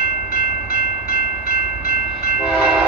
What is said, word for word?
(no speech)